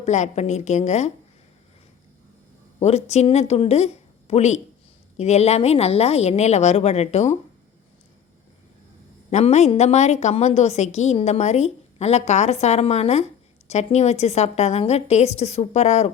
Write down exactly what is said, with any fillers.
Add பண்ணியிருக்கேங்க. ஒரு சின்ன துண்டு புளி. இது எல்லாமே நல்லா எண்ணெயில் வறுபடட்டும். நம்ம இந்த மாதிரி கம்மந்தோசைக்கு இந்த மாதிரி நல்லா காரசாரமான சட்னி வச்சு சாப்பிட்டாதாங்க டேஸ்ட்டு சூப்பராக இருக்கும்.